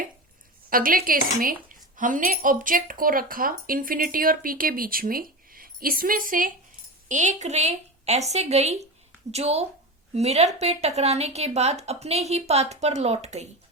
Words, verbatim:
अगले केस में हमने ऑब्जेक्ट को रखा इन्फिनिटी और पी के बीच में। इसमें से एक रे ऐसे गई जो मिरर पे टकराने के बाद अपने ही पाथ पर लौट गई।